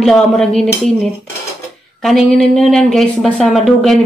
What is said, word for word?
Lawa mo rang init-init. Kaning ininunan guys, basta madugay ni